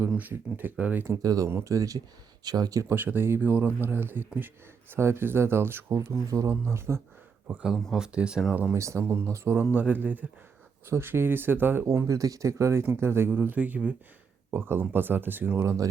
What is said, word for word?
Görmüşlük tekrar reytingleri de umut verici. Şakir Paşa da iyi bir oranlar elde etmiş. Sahipsizler de alışık olduğumuz oranlarda. Bakalım haftaya Sene Alama İstanbul nasıl oranlar elde eder. Başakşehir ise daha on birdeki tekrar reytingleri de görüldüğü gibi. Bakalım pazartesi günü oranlar